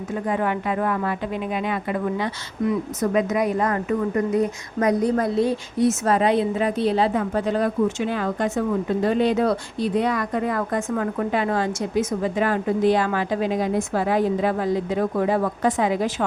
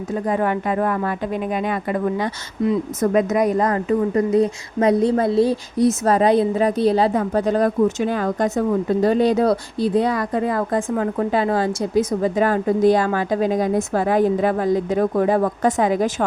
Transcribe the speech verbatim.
పంతులు గారు అంటారు. ఆ మాట వినగానే అక్కడ ఉన్న సుభద్ర ఇలా అంటూ ఉంటుంది, మళ్ళీ మళ్ళీ ఈ స్వర ఇంద్రకి ఇలా దంపతులుగా కూర్చునే అవకాశం ఉంటుందో లేదో, ఇదే ఆఖరి అవకాశం అనుకుంటాను అని చెప్పి సుభద్ర అంటుంది. ఆ మాట వినగానే స్వర ఇంద్ర వాళ్ళిద్దరూ కూడా ఒక్కసారిగా షాక్